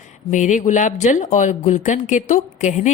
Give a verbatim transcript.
मेरे गुलाब जल और गुलकंद के तो कहने